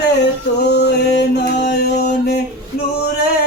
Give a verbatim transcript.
তো নয়নে নূরে